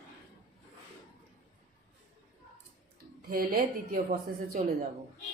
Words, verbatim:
ঢেলে দ্বিতীয় প্রসেসে চলে যাব।